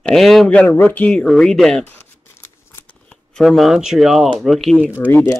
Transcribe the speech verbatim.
And we got a rookie redemp for Montreal. Rookie redemp.